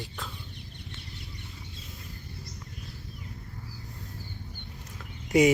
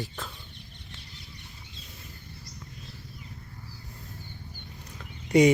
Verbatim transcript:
Ecco. ਤੇ